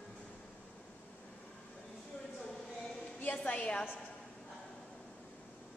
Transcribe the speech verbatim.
Are you sure it's okay? Yes, I asked.